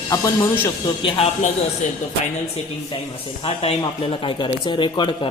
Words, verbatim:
आपण म्हणू शकतो की हा आपला जो असेल तो फायनल सेटिंग टाइम असेल. हा टाइम आपल्याला काय करायचं, रेकॉर्ड करायचा.